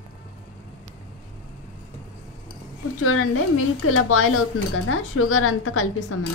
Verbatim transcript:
ఇప్పుడు చూడండి మిల్క్ ఇలా బాయిల్ అవుతుంది కదా, షుగర్ అంతా కలిపిస్తాం మనం.